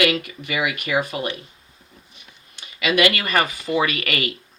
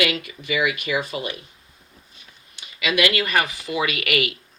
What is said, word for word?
Think very carefully. And then you have forty-eight.